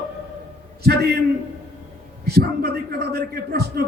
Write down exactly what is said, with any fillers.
সেদিন সাংবাদিকরা তাদেরকে প্রশ্ন